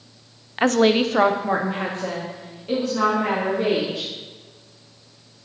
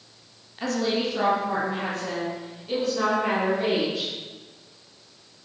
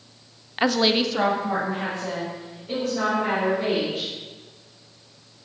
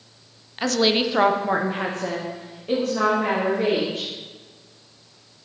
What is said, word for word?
As Lady Throckmorton had said, it was not a matter of age.